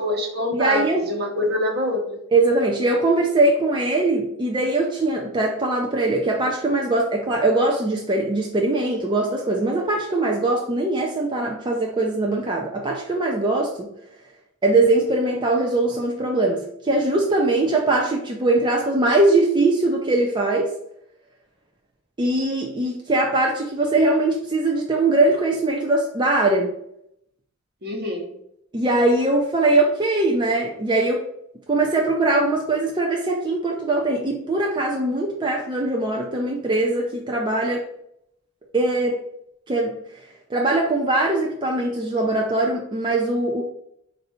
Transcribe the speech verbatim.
pessoas contatos e, aí, e uma coisa leva a outra. Exatamente. E eu conversei com ele e daí eu tinha até falado pra ele que a parte que eu mais gosto, é claro, eu gosto de, exper- de experimento, gosto das coisas, mas a parte que eu mais gosto nem é sentar fazer coisas na bancada. A parte que eu mais gosto é desenho experimental e resolução de problemas, que é justamente a parte, tipo, entre aspas, mais difícil do que ele faz e, e que é a parte que você realmente precisa de ter um grande conhecimento da, da área. Uhum. E aí eu falei, ok, né? E aí eu comecei a procurar algumas coisas para ver se aqui em Portugal tem. E por acaso, muito perto de onde eu moro, tem uma empresa que trabalha, é, que é, trabalha com vários equipamentos de laboratório, mas o... o